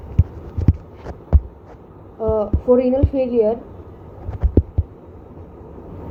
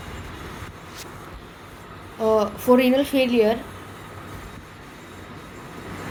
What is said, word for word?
uh, for renal failure,